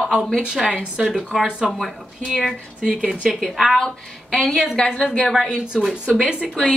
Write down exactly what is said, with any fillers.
I'll make sure I insert the card somewhere up here so you can check it out. And yes guys, let's get right into it. So basically